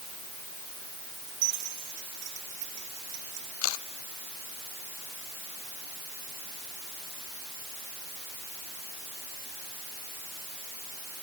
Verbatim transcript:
(no speech)